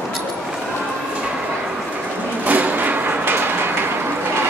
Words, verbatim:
(no speech)